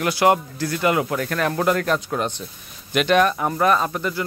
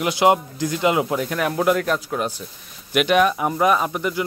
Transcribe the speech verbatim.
এগুলো সব ডিজিটালের উপর, এখানে এমব্রয়ডারি কাজ করা আছে, যেটা আমরা আপনাদের জন্য